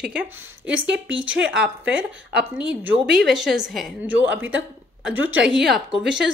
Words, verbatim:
ठीक है। इसके पीछे आप फिर अपनी जो भी विशेस हैं, जो अभी तक जो चाहिए आपको, विशेस